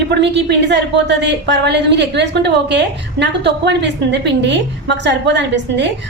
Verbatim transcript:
ఇప్పుడు మీకు ఈ పిండి సరిపోతుంది, పర్వాలేదు. మీరు ఎక్కువ వేసుకుంటే ఓకే, నాకు తక్కువ అనిపిస్తుంది పిండి, మాకు సరిపోదు అనిపిస్తుంది.